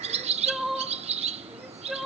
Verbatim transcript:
(no speech)